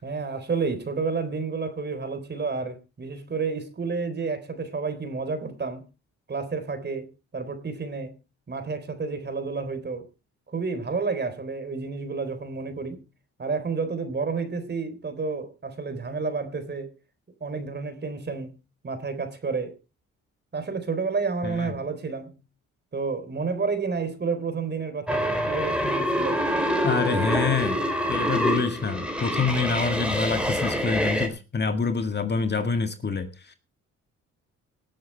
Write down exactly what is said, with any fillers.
হ্যাঁ, আসলেই ছোটবেলার দিনগুলো খুবই ভালো ছিল। আর বিশেষ করে স্কুলে যে একসাথে সবাই কি মজা করতাম, ক্লাসের ফাঁকে, তারপর টিফিনে, মাঠে একসাথে যে খেলাধুলা হইতো, খুবই ভালো লাগে আসলে ওই জিনিসগুলো যখন মনে করি। আর এখন যত বড় হইতেছি তত আসলে ঝামেলা বাড়তেছে, অনেক ধরনের টেনশন মাথায় কাজ করে। আসলে ছোটবেলায় আমার মনে হয় ভালো ছিলাম। তো মনে পড়ে কি না স্কুলের প্রথম দিনের কথা, কিভাবে কেমন ছিল? আরে হ্যাঁ, এটা বলিস না। প্রথম দিন আমার যে ভয় লাগতেছে স্কুলে, আমি তো মানে আব্বুরে বলতেছি, আব্বু আমি যাবোই না স্কুলে।